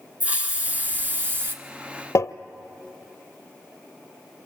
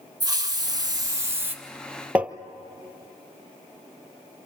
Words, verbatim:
(no speech)